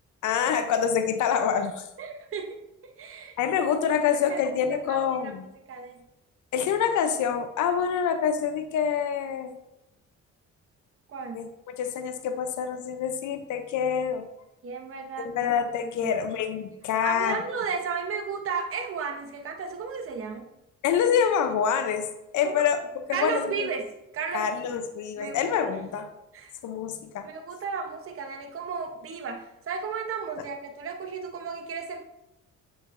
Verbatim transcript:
Ah, cuando se quita la mano. A mí me gusta una canción que él ¿Qué, tiene qué tal así la con... música de él? Él tiene una canción. Ah, bueno, la canción de que... ¿Cuál? Muchos años que pasaron sin decir te quiero. Y en verdad En te verdad te quiero. quiero. Me encanta. Hablando de eso, a mí me gusta, es Juanes que canta eso, ¿cómo que se llama? Él no se llama Juanes. Eh, pero... Porque Carlos Juanes... Vives, Carlos Carlos Vives. Vives. Él me gusta su música. Me gusta la música de él, es como viva. ¿Sabes cómo es esta música? Que tú la escuchas y tú como que quieres